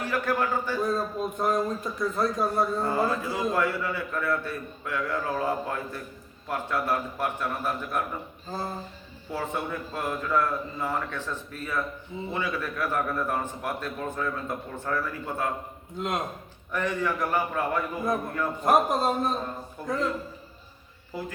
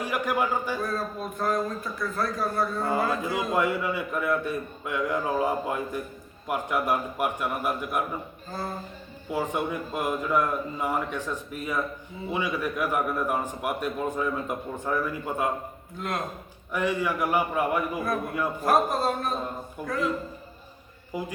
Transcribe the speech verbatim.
ਰੱਖੇ ਬਾਰਡਰ ਤੇ ਕੋਈ ਪੁਲਿਸ ਵਾਲੇ ਉਹੀ ਧੱਕੇ ਸਹੀ ਕਰਨ ਲੱਗ ਜਾਂਦੇ। ਜਦੋਂ ਭਾਈ ਇਹਨਾਂ ਨੇ ਕਰਿਆ ਤੇ ਪੈ ਗਿਆ ਰੌਲਾ ਪਾਈ ਤੇ ਪਰਚਾ ਦਰਜ ਪਰਚਾ ਨਾ ਦਰਜ ਕਰਨ। ਹਾਂ ਪੁਲਿਸ ਉਹਨੇ ਜਿਹੜਾ ਨਾਨਕ ਐਸ ਐਸ ਪੀ ਆ ਉਹਨੇ ਕਿਤੇ ਕਹਿਤਾ ਕਹਿੰਦੇ ਦਾਣ ਸਪਾਤੇ ਪੁਲਿਸ ਵਾਲੇ ਮੈਨੂੰ ਤਾਂ ਪੁਲਿਸ ਵਾਲਿਆਂ ਦਾ ਨਹੀਂ ਪਤਾ। ਇਹੋ ਜਿਹੀਆਂ ਗੱਲਾਂ ਭਰਾਵਾ ਜਦੋਂ ਹੋ ਗਈਆਂ ਸਭ ਪਤਾ ਉਹਨਾਂ ਫੌਜੀ